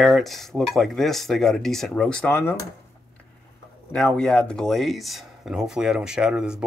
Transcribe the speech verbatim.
Carrots look like this. They got a decent roast on them. Now we add the glaze, and hopefully I don't shatter this bowl.